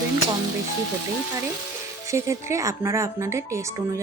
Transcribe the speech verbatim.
flame কম বেশি হতেই পারে, সেক্ষেত্রে আপনারা আপনাদের টেস্ট অনুযায়ী